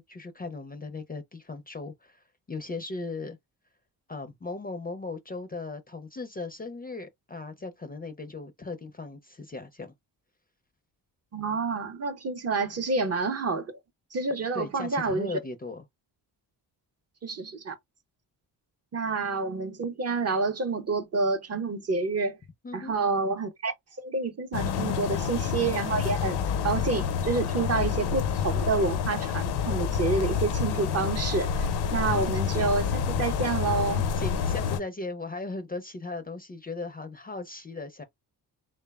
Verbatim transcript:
就是看我们的那个地方州，有些是呃某某某某州的统治者生日啊，这样可能那边就特定放一次假，这样。啊，那听起来其实也蛮好的。其实我觉得我对，假放期特假我就觉得别多。确实是这样。那我们今天聊了这么多的传统节日，然嗯哼。后我很开心跟你分享这么多的信息，然后也很高兴就是听到一些不同的文化传统的节日的一些庆祝方式。那我们就下次再见喽。行，下次再见。我还有很多其他的东西，觉得很好奇的，想